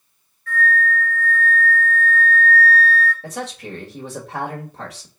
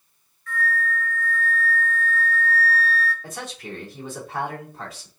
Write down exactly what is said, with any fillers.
At such period he was a pattern parson.